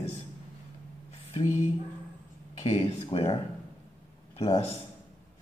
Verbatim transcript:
is three k squared plus